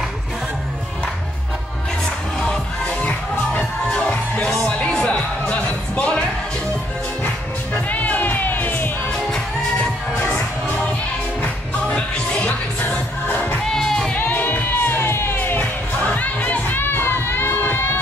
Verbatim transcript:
Yo, Alisa, spole. Hey. Nice, nice. Hey.